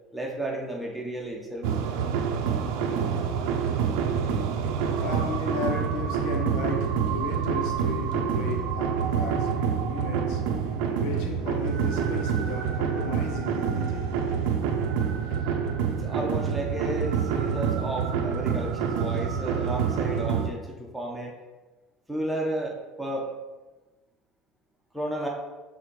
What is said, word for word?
Lifeguarding the material itself. Family narratives can guide individuals to integrate artifacts and events, enriching public space without compromising dignity. It's almost like a series of memory collections voice alongside objects to form a fuller uh, chronology.